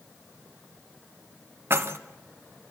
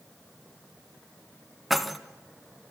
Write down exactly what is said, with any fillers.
(no speech)